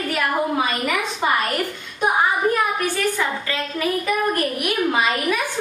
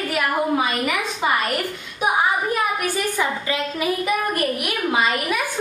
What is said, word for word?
दिया हो minus five, तो अभी आप इसे सब्ट्रैक्ट नहीं करोगे, ये माइनस